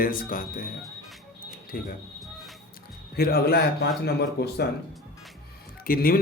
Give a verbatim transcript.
Lens कहते हैं। ठीक है, फिर अगला है पाँच नंबर क्वेश्चन कि निम्न